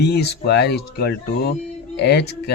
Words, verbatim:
B square equal to H